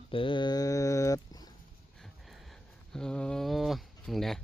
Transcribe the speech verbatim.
เปิดอ๋อนี่